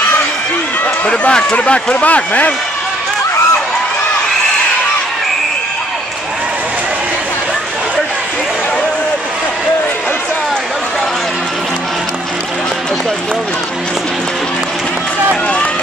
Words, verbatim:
Put it back, put it back, put it back, man. Outside, outside. Outside, Shelby.